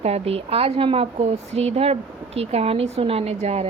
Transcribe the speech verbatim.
दादी, आज हम आपको श्रीधर की कहानी सुनाने जा रहे हैं।